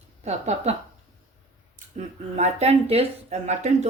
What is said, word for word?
பாப்பா mutton taste mutton